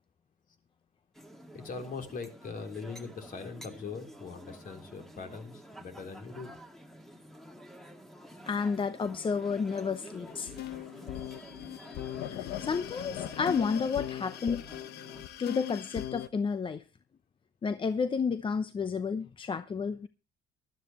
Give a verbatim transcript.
It's almost like uh, living with a silent observer who understands your patterns better than you do. And that observer never sleeps. Sometimes I wonder what happened to the concept of inner life when everything becomes visible, trackable.